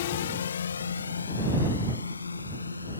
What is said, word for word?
(no speech)